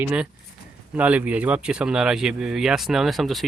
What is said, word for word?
Fajne. No ale widać, łapcie są na razie jasne, one są dosyć